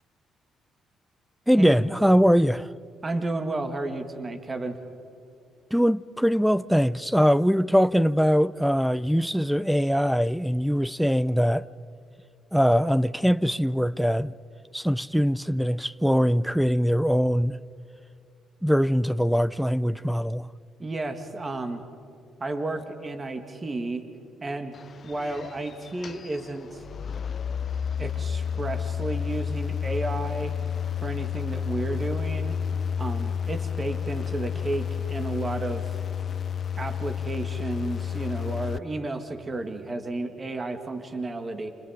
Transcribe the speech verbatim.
Hey Hey, Dan, how are you? I'm doing well. How are you tonight, Kevin? Doing pretty well, thanks. Uh, we were talking about uh, uses of A I, and you were saying that uh, on the campus you work at, some students have been exploring creating their own versions of a large language model. Yes, um, I work in I T, and while I T isn't expressly using A I for anything that we're doing, um, it's baked into the cake in a lot of applications. You know, our email security has a AI functionality.